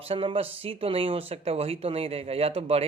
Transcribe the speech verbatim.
option number C तो नहीं हो सकता, वही तो नहीं रहेगा, या तो बड़े